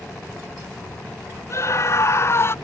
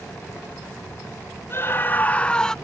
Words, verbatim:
(no speech)